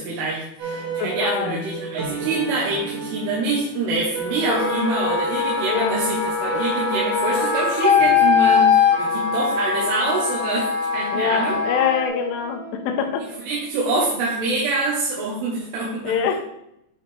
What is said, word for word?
vielleicht keine Ahnung, möglicherweise Kinder, Enkelkinder, Nichten, Neffen, wie auch immer, oder irgendjemand, dass sich das dann irgendjemand vorstellt, auf schief geht und man, man gibt doch alles aus, oder keine ja, Ahnung. Ja, ja, genau. Ich fliege zu oft nach Vegas und, und ja.